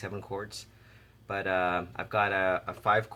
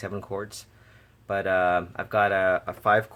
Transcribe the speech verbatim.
seven chords. But uh, I've got a, a five